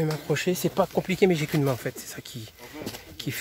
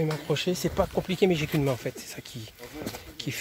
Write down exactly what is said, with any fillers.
Je vais m'accrocher, c'est pas compliqué mais j'ai qu'une main en fait, c'est ça qui,